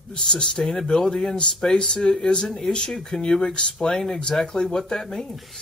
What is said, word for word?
sustainability in space is an issue. Can you explain exactly what that means?